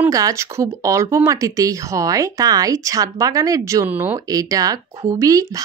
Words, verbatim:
গাছ খুব অল্প মাটিতেই হয়, তাই ছাদ বাগানের জন্য এটা খুবই